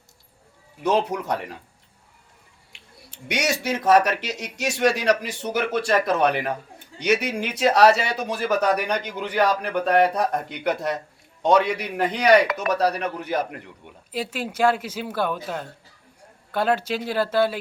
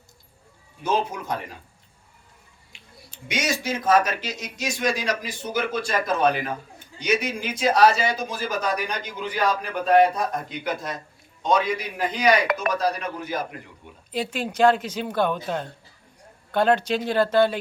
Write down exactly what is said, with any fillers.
दो फूल खा लेना। बीस दिन खा करके इक्कीसवें दिन अपनी शुगर को चेक करवा लेना। यदि नीचे आ जाए तो मुझे बता देना कि गुरुजी आपने बताया था हकीकत है, और यदि नहीं आए तो बता देना गुरुजी आपने झूठ बोला। ये तीन चार किस्म का होता है, कलर चेंज रहता है।